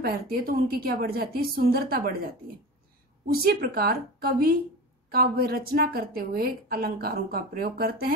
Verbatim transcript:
पहनती है तो उनकी क्या बढ़ जाती है, सुंदरता बढ़ जाती है। उसी प्रकार कवि काव्य रचना करते हुए अलंकारों का प्रयोग करते हैं।